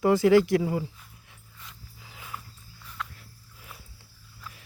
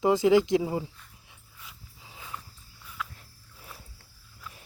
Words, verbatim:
ตัวสิได้กินพุ่น